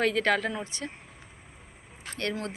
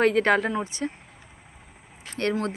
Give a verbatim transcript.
এই যে ডালটা নড়ছে এর মধ্যে